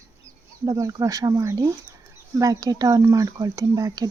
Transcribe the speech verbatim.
Double crochet ಮಾಡಿ ಬ್ಯಾಕೆಟ್ on ಮಾಡ್ಕೊಳ್ತೀನಿ. ಬ್ಯಾಕೆಟ್